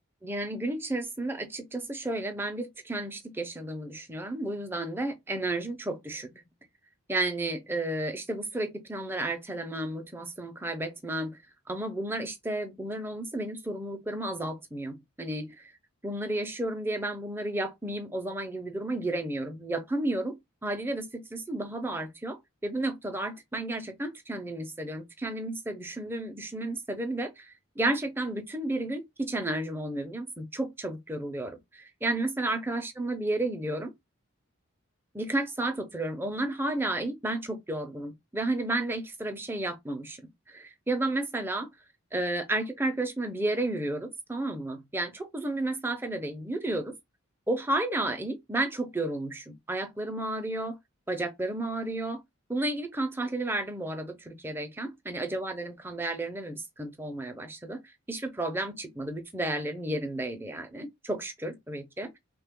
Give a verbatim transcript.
Yani, gün içerisinde açıkçası şöyle, ben bir tükenmişlik yaşadığımı düşünüyorum. Bu yüzden de enerjim çok düşük. Yani, eee, işte, bu sürekli planları ertelemem, motivasyon kaybetmem ama bunlar, işte, bunların olması benim sorumluluklarımı azaltmıyor. Hani, bunları yaşıyorum diye ben bunları yapmayayım o zaman gibi bir duruma giremiyorum. Yapamıyorum. Hâliyle de stresim daha da artıyor ve bu noktada artık ben gerçekten tükendiğimi hissediyorum. Tükendiğimi hisse düşündüğüm düşünmemin sebebi de gerçekten bütün bir gün hiç enerjim olmuyor, biliyor musun? Çok çabuk yoruluyorum. Yani, mesela arkadaşlarımla bir yere gidiyorum. Birkaç saat oturuyorum. Onlar hâlâ iyi, ben çok yorgunum ve, hani, ben de ekstra bir şey yapmamışım. Ya da mesela, eee, erkek arkadaşımla bir yere yürüyoruz, tamam mı? Yani, çok uzun bir mesafe de değil, yürüyoruz. O hâlâ iyi, ben çok yorulmuşum. Ayaklarım ağrıyor, bacaklarım ağrıyor. Bununla ilgili kan tahlili verdim bu arada Türkiye'deyken. Hani, acaba dedim kan değerlerimde mi bir sıkıntı olmaya başladı? Hiçbir problem çıkmadı. Bütün değerlerim yerindeydi yani. Çok şükür tabii ki.